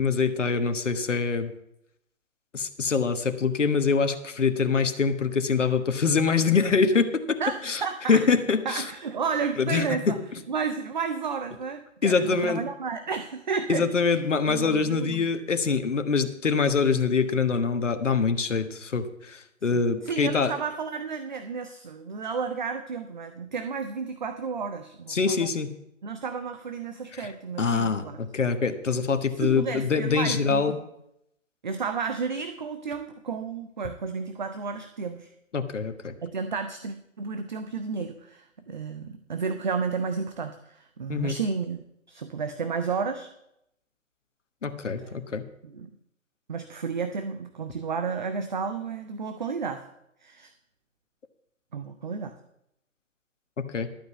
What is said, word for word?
Mas aí está, eu não sei se é. se- Sei lá, se é pelo quê, mas eu acho que preferia ter mais tempo porque assim dava para fazer mais dinheiro. Olha, gostei dessa. Mais, mais horas, não é? Quero, vou Exatamente. trabalhar mais. Exatamente, ma- mais horas no dia, é assim, ma- mas ter mais horas no dia, querendo ou não, dá, dá muito jeito. fogo. Eh, porque Sim, aí eu não estava a está. falar ne- ne- nesse, de alargar o tempo, não é? De ter mais de vinte e quatro horas. Não Sim, sim, estava, sim. não estava-me a referir nesse aspecto, mas sim, Ah, claro. ok, ok. Estás a falar tipo Se de, pudesse de, ter de em mais geral. tempo, eu estava a gerir com o tempo, com, com as vinte e quatro horas que temos, Ok, ok. a tentar distribuir o tempo e o dinheiro, eh, a ver o que realmente é mais importante. Mas Uhum. sim, se eu pudesse ter mais horas, Ok, ok. mas preferia ter, continuar a, a gastá-lo eh, de boa qualidade. Com boa qualidade. Ok.